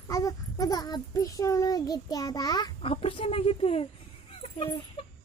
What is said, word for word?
ಅದು ಅದು ಆಪರೇಷನ್ ಆಗೈತೆ ಅದ ಆಪರೇಷನ್ ಆಗೈತೆ